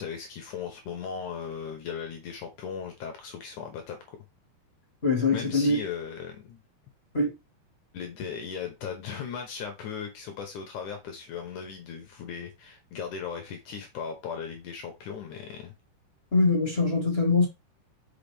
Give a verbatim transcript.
avec ce qu'ils font en ce moment euh, via la Ligue des Champions, j'ai l'impression qu'ils sont imbattables, quoi. Ouais, c'est vrai que Même cette si année. euh, Oui. les dé- il y a t'as deux matchs un peu qui sont passés au travers parce que à mon avis ils voulaient garder leur effectif par rapport à la Ligue des Champions, mais Oui, non, mais je te rejoins totalement.